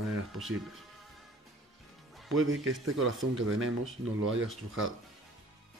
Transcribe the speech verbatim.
maneras posibles. Puede que este corazón que tenemos nos lo haya estrujado.